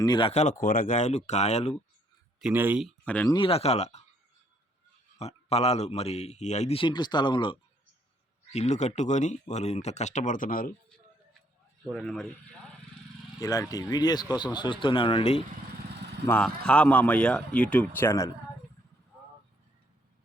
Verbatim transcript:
అన్ని రకాల కూరగాయలు, కాయలు తినేవి, మరి అన్ని రకాల ఫలాలు. మరి ఈ ఐదు సెంట్ల స్థలంలో ఇల్లు కట్టుకొని వాళ్ళు ఇంత కష్టపడుతున్నారు చూడండి. మరి ఇలాంటి వీడియోస్ కోసం చూస్తూనే ఉండండి మా హా మామయ్య యూట్యూబ్ ఛానల్.